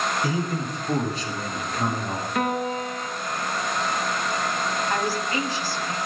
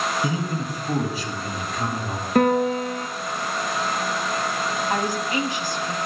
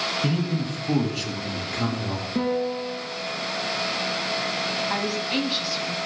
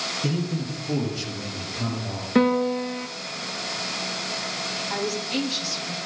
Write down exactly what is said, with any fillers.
You need to be foolish when you come along. I was anxious for